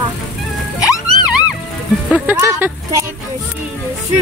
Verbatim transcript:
Rock, paper, scissors, shoot.